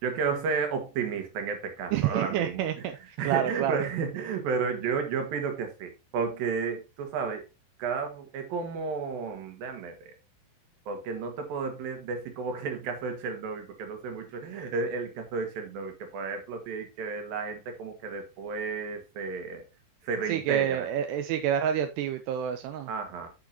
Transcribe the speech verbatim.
Yo quiero ser optimista en este caso ahora mismo. Claro, claro. Pero, pero yo, yo pido que sí, porque tú sabes, cada, es como, déjame ver, porque no te puedo de- decir como que el caso de Chernobyl, porque no sé mucho el, el caso de Chernobyl, que por ejemplo tiene que ver la gente como que después se, se Sí, que reintegra. eh, eh, sí, que era radioactivo y todo eso, ¿no? Ajá.